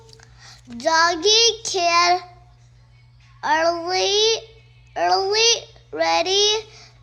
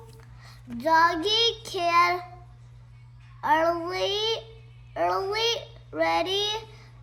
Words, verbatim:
Doggy care early, early, ready,